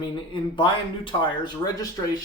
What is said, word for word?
I mean, in buying new tires, registration,